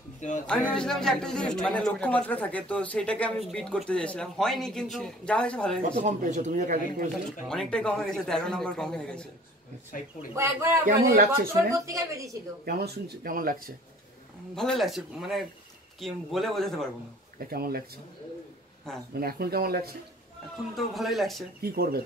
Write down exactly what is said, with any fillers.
আমি ভেবেছিলাম যে একটা যদি মানে লক্ষ্যমাত্রা থাকে তো সেটাকে আমি বিট করতে চাইছিলাম, হয়নি, কিন্তু যা হয়েছে ভালো হয়েছে। কত কম পেয়েছো তুমি? অনেকটাই কম হয়ে গেছে, তেরো নম্বর কম হয়ে গেছে। কেমন লাগছে শুনে? কেমন শুনছি, কেমন লাগছে? ভালো লাগছে, মানে কি বলে বোঝাতে পারবো না কেমন লাগছে। হ্যাঁ, মানে এখন কেমন লাগছে? এখন তো ভালোই লাগছে। কি করবে?